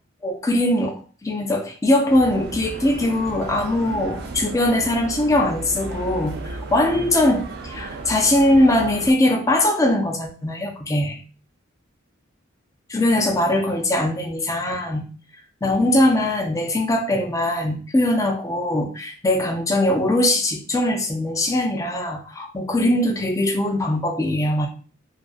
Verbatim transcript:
어, 그림, 그리면서 이어폰 귀에 끼고 아무 주변의 사람 신경 안 쓰고 완전 자신만의 세계로 빠져드는 거잖아요, 그게. 주변에서 말을 걸지 않는 이상 나 혼자만 내 생각대로만 표현하고 내 감정에 오롯이 집중할 수 있는 시간이라 어, 그림도 되게 좋은 방법이에요.